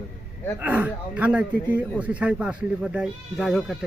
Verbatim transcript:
থানায় থেকে ওসি সাহেব আসলে বোধ হয় যাই হোক একটা